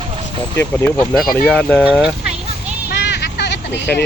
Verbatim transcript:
เทียบกับนิ้วผมนะขออนุญาตนะแค่นี้